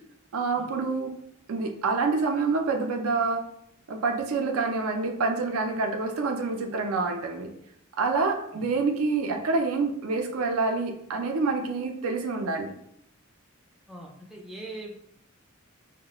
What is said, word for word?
ఆహ్, అప్పుడు ఇది అలాంటి సమయంలో పెద్ద పెద్ద పట్టు చీరలు కానివ్వండి, పంచలు కానీ కట్టుకొస్తే కొంచెం విచిత్రంగా ఉంటుంది. అలా దేనికి ఎక్కడ ఏం వేసుకు వెళ్ళాలి అనేది మనకి తెలిసి ఉండాలి. ఓహ్! అంటే ఏ